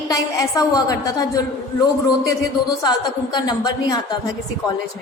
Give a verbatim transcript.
Time ऐसा हुआ करता था जो लोग रोते थे, दो दो साल तक उनका नंबर नहीं आता था किसी कॉलेज में।